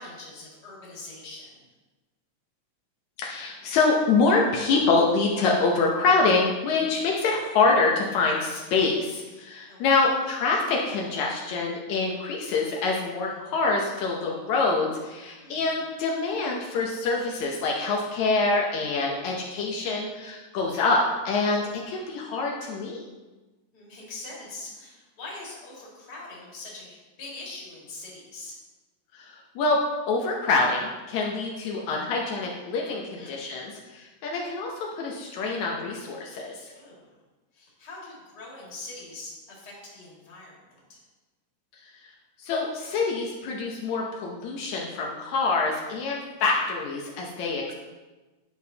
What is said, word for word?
challenges of urbanization? So, more people lead to overcrowding, which makes it harder to find space. Now, Okay. traffic congestion increases as more cars fill the roads, and Hmm. demand for services like healthcare and education goes up, and it can be hard to meet. Makes sense. Why is overcrowding such a big issue in cities? Well, overcrowding can lead to unhygienic living conditions, Mm. and it can also put a strain on resources. Ooh. How do growing cities affect the environment? So, cities produce more pollution from cars and factories as they